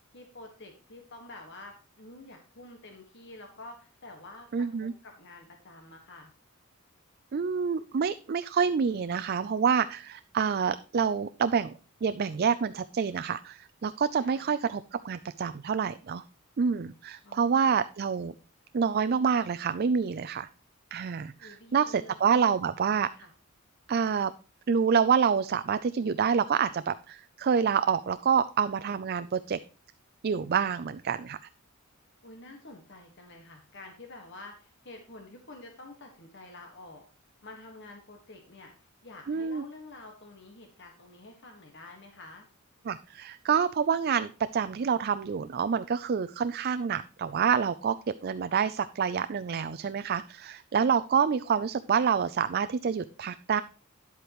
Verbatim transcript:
ที่โปรเจกต์ที่ต้องแบบว่าอืมอยากทุ่มเต็มที่แล้วก็แต่ว่าอือฮึ กระทบกับงานประจำอะค่ะอืมไม่ไม่ค่อยมีนะคะเพราะว่าอ่าเราเราแบ่งแยแบ่งแยกมันชัดเจนอะค่ะแล้วก็จะไม่ค่อยกระทบกับงานประจำเท่าไรเนาะอืมอ๋อเพราะว่าเราน้อยมากๆเลยค่ะไม่มีเลยค่ะอาโอ้ดีนอกเสียจากว่าเราแบบว่าค่ะอ่ารู้แล้วว่าเราสามารถที่จะอยู่ได้เราก็อาจจะแบบเคยลาออกแล้วก็เอามาทำงานพรอเจกต์อยู่บ้างเหมือนกันค่ะอุ๊ยน่าสนใจจังเลยค่ะการที่แบบว่าเหตุผลที่คุณจะต้องตัดสินใจลาออกมาทำงานพรอเจกต์เนี่ยอยากอืม ให้เล่าเรื่องราวตรงนี้เหตุการณ์ตรงนี้ให้ฟังหน่อยได้ไหมคะค่ะก็เพราะว่างานประจำที่เราทำอยู่เนาะมันก็คือค่อนข้างหนักแต่ว่าเราก็เก็บเงินมาได้สักระยะหนึ่งแล้วใช่ไหมคะแล้วเราก็มีความรู้สึกว่าเราอะสามารถที่จะหยุดพักได้